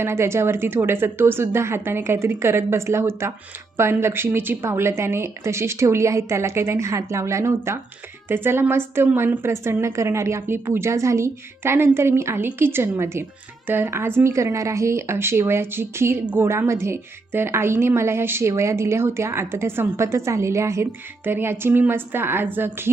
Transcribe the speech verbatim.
ना त्याच्यावरती थोडंसं तो सुद्धा हाताने काहीतरी करत बसला होता, पण लक्ष्मीची पावलं त्याने तशीच ठेवली आहेत, त्याला काही त्याने हात लावला नव्हता. तर चला मस्त मन प्रसन्न करणारी आपली पूजा झाली. त्यानंतर मी आली किचनमध्ये. तर आज मी करणार आहे शेवयाची खीर गोडामध्ये. तर आईने मला ह्या शेवया दिल्या होत्या, आता त्या संपतच आलेल्या आहेत. तर याची मी मस्त आज खीर